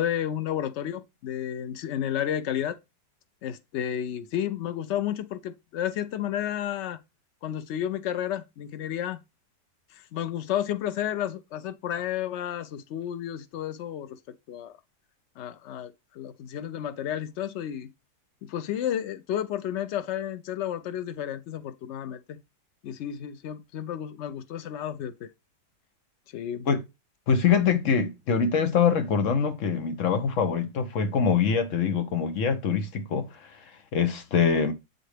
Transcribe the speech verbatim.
de un laboratorio de, en el área de calidad. Este, y sí, me gustaba mucho porque de cierta manera, cuando estudié mi carrera de ingeniería, me ha gustado siempre hacer, las, hacer pruebas, estudios y todo eso respecto a, a, a, a las funciones de materiales y todo eso. Y, y pues sí, eh, tuve oportunidad de trabajar en tres laboratorios diferentes, afortunadamente. Y sí, sí, siempre, siempre me gustó ese lado, fíjate. Sí. Pues, pues fíjate que, que ahorita yo estaba recordando que mi trabajo favorito fue como guía, te digo, como guía turístico. Este,